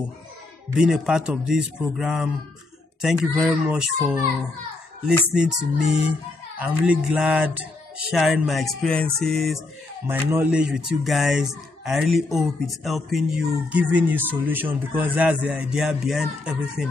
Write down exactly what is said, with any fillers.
being a part of this program. Thank you very much for listening to me. I'm really glad sharing my experiences, my knowledge with you guys. I really hope it's helping you, giving you solutions, because that's the idea behind everything.